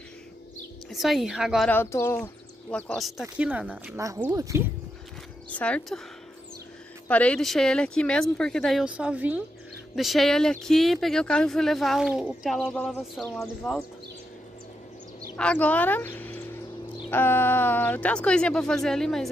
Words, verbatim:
Isso aí, agora eu tô... O Lacoste tá aqui na, na, na rua, aqui, certo? Parei e deixei ele aqui mesmo, porque daí eu só vim, deixei ele aqui, peguei o carro e fui levar o, o piá logo da lavação lá de volta. Agora, uh, tem umas coisinhas pra fazer ali, mas